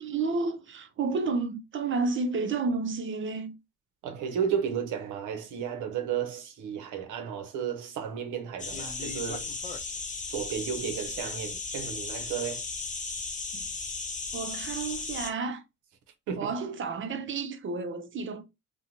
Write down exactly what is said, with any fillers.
哦，我不懂东南西北这种东西嘞。OK，就就比如讲马来西亚的这个西海岸哦，是三面面海的嘛，就是左边、右边跟下面，这样子你那个嘞？我看一下啊，我要去找那个地图诶，我自己都